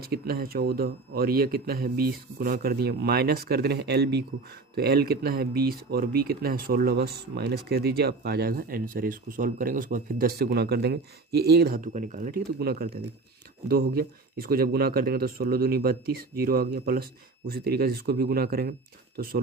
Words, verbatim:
कितना है चौदह और ये कितना है बीस, गुना कर दिए, माइनस कर दे रहे हैं एल बी को, तो एल कितना है बीस और बी कितना है सोलह, बस माइनस कर दीजिए, आपका आ जाएगा आंसर। इसको सॉल्व करेंगे उसके बाद फिर दस से गुना कर देंगे, ये एक धातु का निकालना है, ठीक है। तो गुना करते हैं, देखो दो हो गया, इसको जब गुना कर देंगे तो सोलह दूनी बत्तीस, जीरो आ गया प्लस, उसी तरीके से इसको भी गुना करेंगे तो सोलह